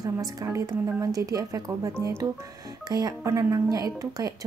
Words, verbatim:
sama sekali teman-teman. Jadi efek obatnya itu kayak penenangnya itu kayak